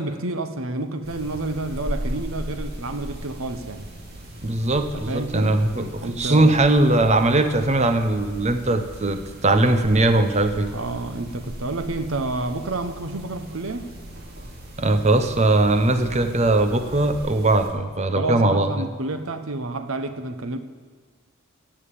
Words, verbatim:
بكتير اصلا، يعني ممكن تلاقي النظري ده اللي هو الاكاديمي ده غير العمل غير كده خالص يعني. بالظبط بالظبط يعني خصوصا الحاله العمليه بتعتمد على اللي انت تتعلمه في النيابه ومش عارف ايه. اه انت كنت اقول لك ايه، انت بكره ممكن اشوف بكره في الكليه؟ آه خلاص انا نازل كده كده بكره وبعد، فلو كده مع بعض. الكليه بتاعتي وهعدي عليك كده نكلمك.